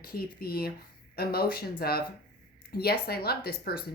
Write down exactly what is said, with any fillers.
keep the emotions of, yes, I love this person